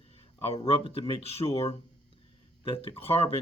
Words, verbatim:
I'll rub it to make sure that the carbon